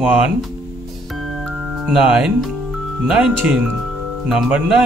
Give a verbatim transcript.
one, nine, nineteen. Number nine.